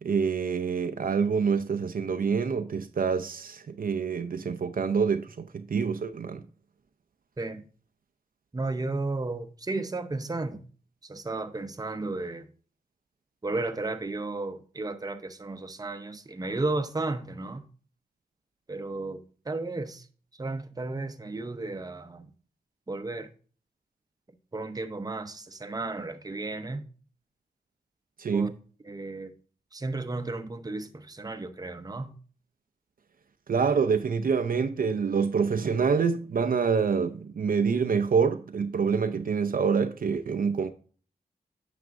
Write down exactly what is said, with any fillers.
eh, algo no estás haciendo bien o te estás eh, desenfocando de tus objetivos, hermano. Sí. No, yo sí estaba pensando, o sea, estaba pensando de volver a terapia. Yo iba a terapia hace unos dos años y me ayudó bastante, ¿no? Pero tal vez, solamente tal vez me ayude a volver por un tiempo más, esta semana o la que viene, Sí, porque siempre es bueno tener un punto de vista profesional, yo creo, ¿no? claro, definitivamente los profesionales van a medir mejor el problema que tienes ahora que un